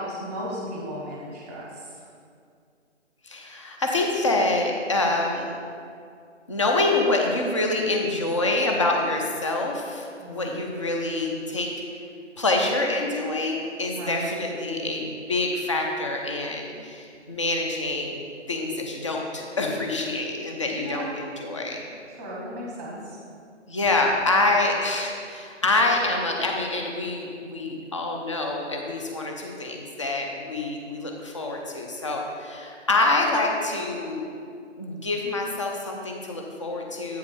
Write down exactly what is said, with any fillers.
helps most people manage stress? I think that um, knowing what you really enjoy about yourself, what you really take pleasure in doing, is Right. definitely a big factor in managing things that you don't appreciate and that you Yeah, don't enjoy. sure. That makes sense. Yeah, I I am a I mean, and we we all know at least one or two things that we we look forward to. So I like to give myself something to look forward to